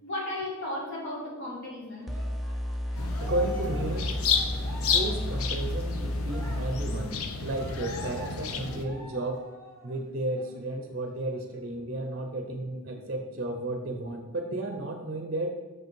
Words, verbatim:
What are your thoughts about the comparison? According to me, those comparison between everyone, like uh, parents are comparing job with their students, what they are studying, they are not getting exact job what they want, but they are not knowing that